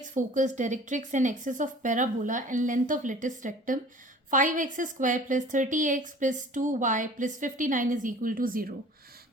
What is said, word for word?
focus, directrix and axis of parabola and length of lattice rectum. five x square plus thirty x plus two y plus fifty-nine is equal to zero.